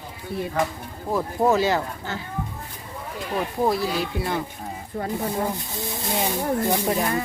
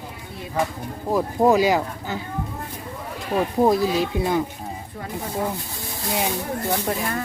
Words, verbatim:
ครับผมโพดโพแล้วอ่ะโพดโพอีหลีพี่น้องสวนเพิ่นแม่นสวนเพิ่น